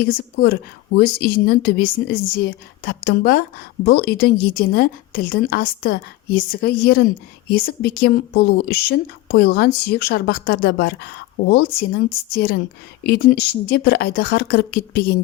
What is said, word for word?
егізіп көр, өз үйінің төбесін ізде. Таптың ба? Бұл үйдің едені тілдің асты, есігі ерін. Есік бекем болу үшін қойылған сүйек шарбақтар да бар. Ол сенің тістерің. Үйдің ішінде бір айдаһар кіріп кетпеген